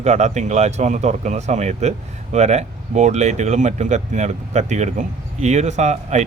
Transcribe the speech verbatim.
കട തിങ്കളാഴ്ച വന്ന് തുറക്കുന്ന സമയത്ത് വരെ ബോർഡ് ലൈറ്റുകളും മറ്റും കത്തി നടക്കും കത്തിക്കെടുക്കും. ഈ ഒരു